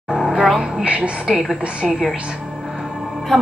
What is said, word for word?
Girl, you should have stayed with the Saviors.